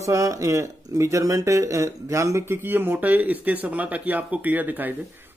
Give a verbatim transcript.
सा मेजरमेंट ध्यान में, क्योंकि ये मोटे स्केच से बना ताकि आपको क्लियर दिखाई दे।